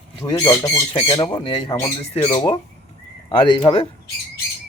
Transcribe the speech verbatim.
ধুয়ে জলটা পুরো ছেঁকে নেবো, নিয়ে এই হামল দিস দিয়ে দেবো আর এইভাবে